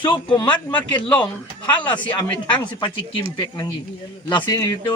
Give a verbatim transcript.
So kumat makin long hala si amitang si pacikimpek nangi. Lasin itu